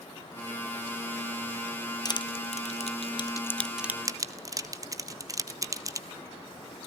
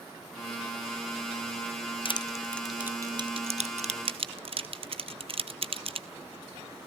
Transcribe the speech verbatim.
(no speech)